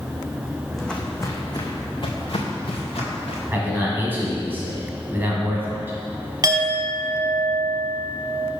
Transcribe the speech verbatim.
I cannot answer you, you say, without more thought.